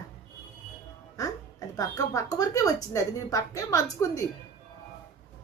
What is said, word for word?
అది పక్క పక్క వరకే వచ్చింది, అది నేను పక్కే మంచుకుంది.